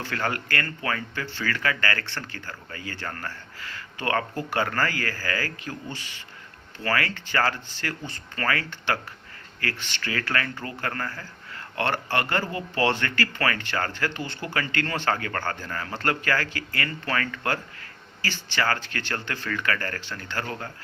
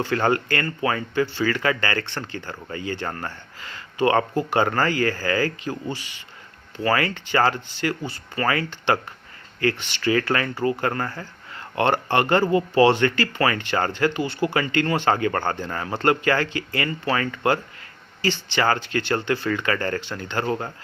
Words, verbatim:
तो फिलहाल N point पे फील्ड का डायरेक्शन किधर होगा ये जानना है। तो आपको करना ये है कि उस पॉइंट चार्ज से उस पॉइंट तक एक स्ट्रेट लाइन ड्रॉ करना है, और अगर वो पॉजिटिव पॉइंट चार्ज है तो उसको कंटिन्यूअस आगे बढ़ा देना है। मतलब क्या है कि एन पॉइंट पर इस चार्ज के चलते फील्ड का डायरेक्शन इधर होगा,